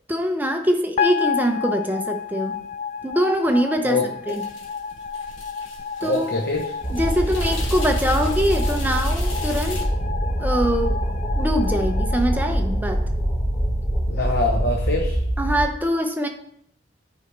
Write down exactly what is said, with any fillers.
तुम ना किसी एक इंसान को बचा सकते हो, दोनों को नहीं बचा ओ, सकते। तो ओके फिर। जैसे तुम एक को बचाओगे तो नाव तुरंत अ, डूब जाएगी, समझ आई बात? हाँ और फिर? हाँ तो इसमें